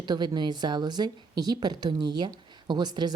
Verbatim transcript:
щитовидної залози, гіпертонія, гостре